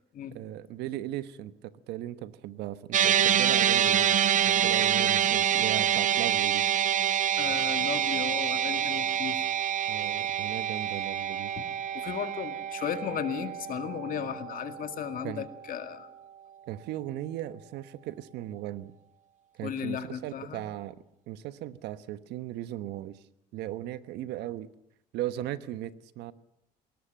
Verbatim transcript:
إمم. آآ بيلي إيليش أنت كنت قايل لي أنت بتحبها، فأنت بتحب لها أغاني إيه مثلًا؟ بتحب لها أغنية مثلًا اللي هي بتاعة Lovely دي؟ آآ Lovely آه، وأغاني تانية كتير. آه، أغنية جامدة Lovely دي. وفي برضه شوية مغنيين تسمع لهم أغنية واحدة، عارف مثلًا كان عندك كان في أغنية بس أنا مش فاكر اسم المغني، قُل كانت لي في اللحن المسلسل بتاعها. بتاع المسلسل بتاع thirteen reason why اللي هي أغنية كئيبة أوي، اللي هو The night we met تسمعها؟